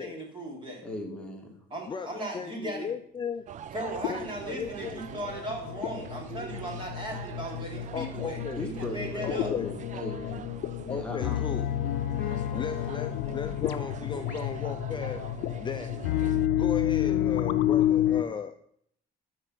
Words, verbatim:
to prove that. Hey man. I'm, Bro, I'm not, you got it. How can I listen if you started off wrong? I'm telling you, I'm not asking about where these people went. Okay. You just made that up. Okay, cool. Let's, let's, let's go on. We're going to go and walk past that. Go ahead, uh, brother. Uh,